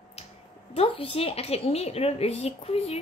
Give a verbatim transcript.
Donc j'ai mis le, j'ai cousu